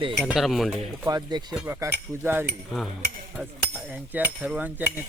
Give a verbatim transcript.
शांताराम मुंडे, उपाध्यक्ष प्रकाश पुजारी यांच्या सर्वांच्या